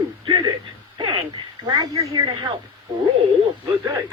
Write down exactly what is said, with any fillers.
You did it! Thanks. Glad you're here to help. Roll the dice.